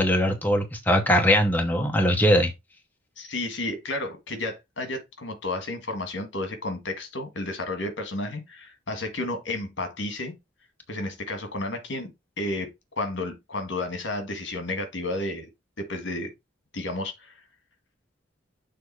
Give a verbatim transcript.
valorar todo lo que estaba acarreando, ¿no? A los Jedi. Sí, sí, claro, que ya haya como toda esa información, todo ese contexto, el desarrollo de personaje, hace que uno empatice, pues en este caso con Anakin, eh, cuando, cuando dan esa decisión negativa de, de, pues de, digamos,